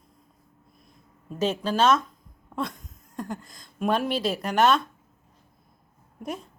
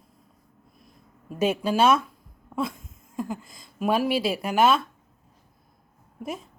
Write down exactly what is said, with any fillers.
เด็กนะเนาะเหมือนมีเด็กนะเนาะดิ